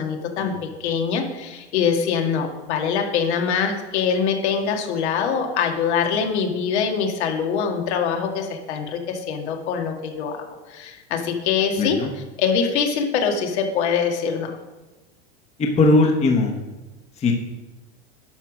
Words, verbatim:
manito tan pequeña y decía, no, vale la pena más que él me tenga a su lado, ayudarle mi vida y mi salud a un trabajo que se está enriqueciendo con lo que yo hago. Así que sí, Bueno, es difícil, pero sí se puede decir no. y por último, si